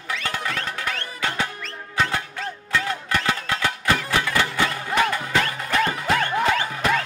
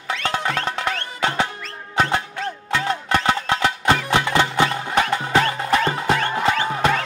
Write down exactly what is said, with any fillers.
(no speech)